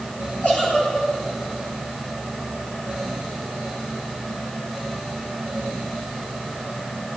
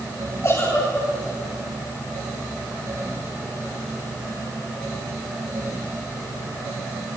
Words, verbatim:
(no speech)